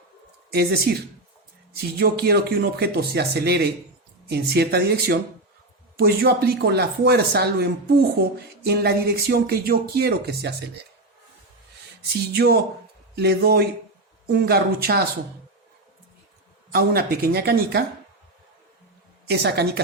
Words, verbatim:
Es decir, si yo quiero que un objeto se acelere en cierta dirección, pues yo aplico la fuerza, lo empujo en la dirección que yo quiero que se acelere. Si yo le doy un garruchazo a una pequeña canica, esa canica